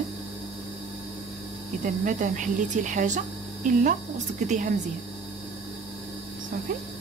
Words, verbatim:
اذا مادام حليتي الحاجه الا وصقديها مزيان صافي.